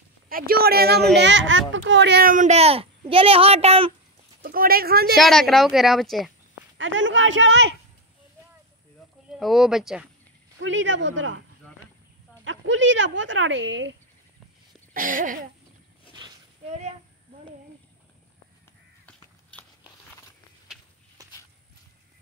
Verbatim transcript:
जोड़े दा मुंडा है पकोड़े दा मुंडा है जेले हर टाइम पकोड़े खांदे शाड़ा कराओ केरा बच्चे ए तन्नू का शाड़ा ओ बच्चा कुली दा पोतरा ए कुली दा पोतरा रे तेरे बड़े